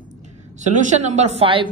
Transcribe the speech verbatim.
Solution number five